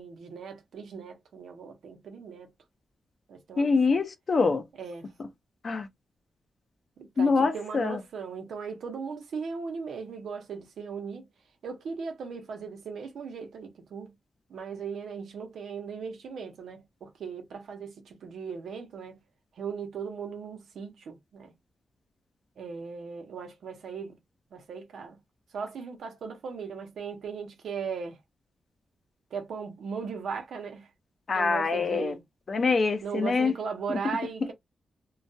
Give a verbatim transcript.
bisneto, trisneto, minha avó tem trineto. Que isso? É. Pra Nossa. Ter uma noção. Então aí todo mundo se reúne mesmo e gosta de se reunir. Eu queria também fazer desse mesmo jeito aí que tu, mas aí a gente não tem ainda investimento, né? Porque para fazer esse tipo de evento, né? Reunir todo mundo num sítio, né? É, eu acho que vai sair, vai sair caro. Só se juntasse toda a família, mas tem, tem gente que é, que é pão, mão de vaca, né? Ah, é. O problema é esse, não né? Não gosta de colaborar e